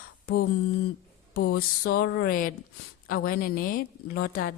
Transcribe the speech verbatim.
bum bo sored awenene lota